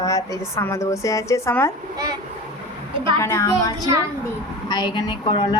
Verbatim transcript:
ভাত, এই যে সামাদ বসে আছে, সামাদ এখানে আম আছে আর এখানে করলা